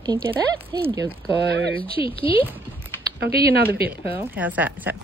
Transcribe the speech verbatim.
Can you get it? There you go. Cheeky. I'll get you another bit, Pearl. How's that? Is that